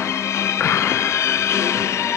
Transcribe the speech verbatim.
(no speech)